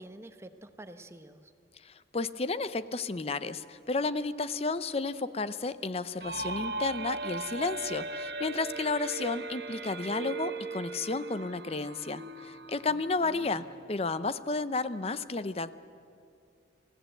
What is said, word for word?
¿Tienen efectos parecidos? Pues tienen efectos similares, pero la meditación suele enfocarse en la observación interna y el silencio, mientras que la oración implica diálogo y conexión con una creencia. El camino varía, pero ambas pueden dar más claridad.